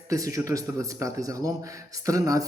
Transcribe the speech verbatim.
тисяча триста двадцять п'ять загалом з тринадцятого